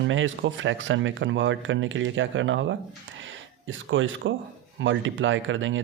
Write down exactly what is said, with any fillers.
में है, इसको फ्रैक्शन में कन्वर्ट करने के लिए क्या करना होगा, इसको इसको मल्टीप्लाई कर देंगे।